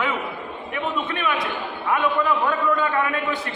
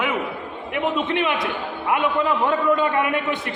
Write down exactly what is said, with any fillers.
થયું એ બહુ દુઃખની વાત છે. આ લોકોના વર્કલોડના કારણે કોઈ